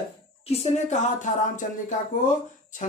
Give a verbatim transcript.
किसने कहा था रामचंद्रिका को